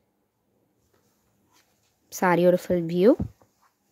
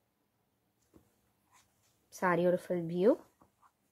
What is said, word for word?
சாரியோட full view.